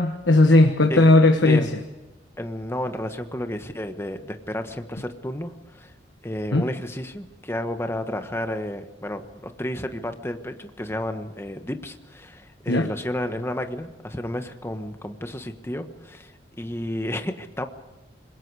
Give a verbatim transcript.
Eso sí, cuéntame Eh, otra experiencia. en, en- no, en relación con lo que decía, de, de esperar siempre hacer turnos, eh, un ¿Mm? ejercicio que hago para trabajar, eh, bueno, los tríceps y parte del pecho, que se llaman eh, dips, eh, lo ¿Ya? hacía una- en una máquina hace unos meses con, con peso asistido y está